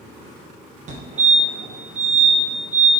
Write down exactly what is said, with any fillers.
(no speech)